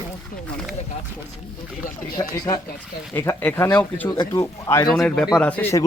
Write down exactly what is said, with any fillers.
এখানেও কিছু একটু আয়রনের ব্যাপার আছে, সেগুলো